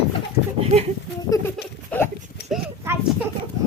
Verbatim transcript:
Kaç.